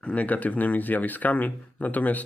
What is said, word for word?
negatywnymi zjawiskami. Natomiast